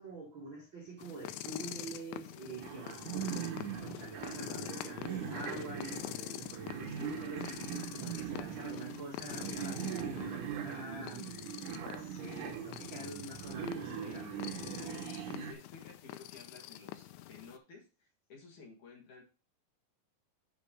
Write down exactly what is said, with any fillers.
como, como una especie como de túneles eh, que van o sea, cada agua y por los túneles, como que se hace alguna cosa, para hacer lo que queda en una zona costera. Explica que lo que hablas de los cenotes, esos se encuentran